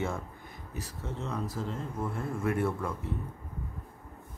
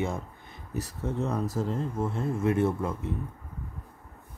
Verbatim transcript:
यार इसका जो आंसर है वो है वीडियो ब्लॉगिंग।